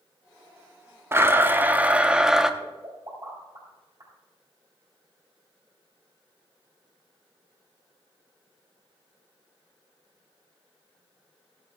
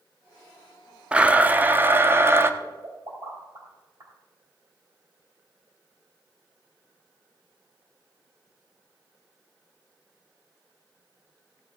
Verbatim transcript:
(no speech)